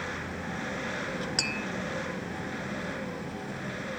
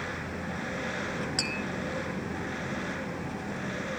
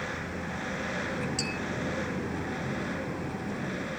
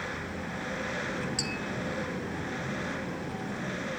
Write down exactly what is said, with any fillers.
(no speech)